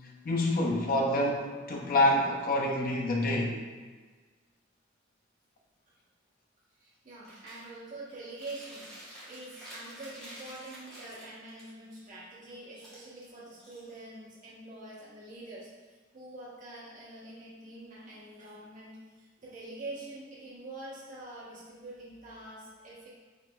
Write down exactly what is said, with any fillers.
useful for them to plan accordingly the day. Yeah, and also delegation is another important uh, time management strategy, especially for the students, employees, and the leaders who work uh, uh, in a team ma- environment. The delegation, it involves the distributing tasks